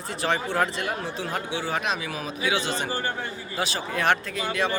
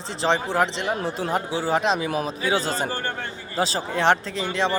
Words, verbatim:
জয়পুরহাট জেলার নতুন হাট গরুহাটে আমি মোহাম্মদ ফিরোজ হোসেন। দর্শক, এই হাট থেকে ইন্ডিয়া